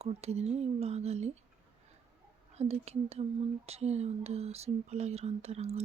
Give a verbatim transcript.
ಕೊಡ್ತಿದ್ದೀನಿ ಈ ವ್ಲಾಗಲ್ಲಿ. ಅದಕ್ಕಿಂತ ಮುಂಚೆ ಒಂದು ಸಿಂಪಲ್ ಆಗಿರೋಂಥ ರಂಗೋಲಿ